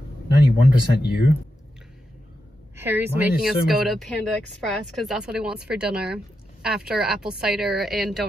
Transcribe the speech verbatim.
ninety-one percent you. Harry's Mine making us so go to Panda Express because that's what he wants for dinner after apple cider and donuts.